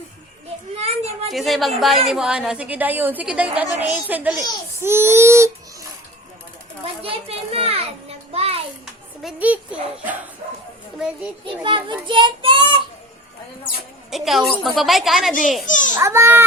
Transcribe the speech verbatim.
Kasi magbahay ni mo, ana. Sige dayon. Sige dayon. Ano ni Asen? Dali. Bajay peman. Nagbay. Sibaditi. Sibaditi. Babu Jepe. Ikaw, magbabay ka, ana, di. Baba.